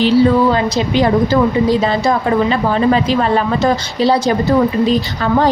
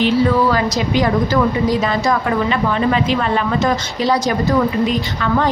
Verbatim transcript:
ఇల్లు అని చెప్పి అడుగుతూ ఉంటుంది. దాంతో అక్కడ ఉన్న భానుమతి వాళ్ళ అమ్మతో ఇలా చెబుతూ ఉంటుంది. అమ్మ